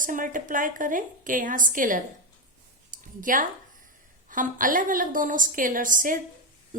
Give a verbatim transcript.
से मल्टीप्लाई करें कि यहाँ स्केलर है, या हम अलग अलग दोनों स्केलर से